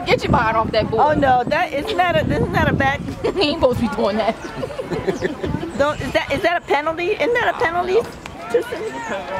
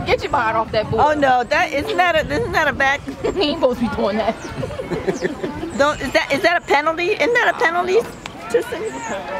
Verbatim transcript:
Get your behind off that board. Oh no, that isn't that a, this is not a back. He ain't supposed to be doing that. Don't is that is that a penalty? Isn't that a penalty?